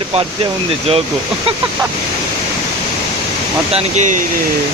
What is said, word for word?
పరిచయం ఉంది జోకు మొత్తానికి ఇది